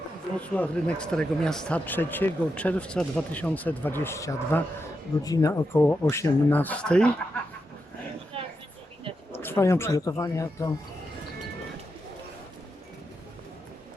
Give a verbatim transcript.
Wrocław, rynek Starego Miasta, trzeciego czerwca dwa tysiące dwudziestego drugiego, godzina około osiemnastej. Trwają przygotowania do